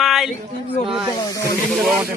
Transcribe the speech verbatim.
Smile.